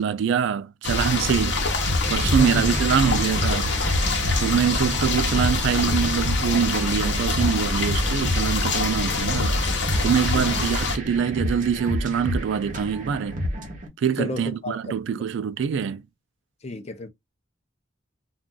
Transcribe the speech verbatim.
ला दिया चलान से। परसों मेरा भी चलान हो गया था, तो मैंने तो तब वो चलान फाइल मतलब वो नहीं कर लिया, कैसे नहीं कर लिया उसको, चलान कटवाना होता है। तो मैं एक बार याद के दिलाई दिया, जल्दी से वो चलान कटवा देता हूँ एक बार है, फिर करते हैं दोबारा टॉपिक को शुरू, ठीक है। ठीक है फिर।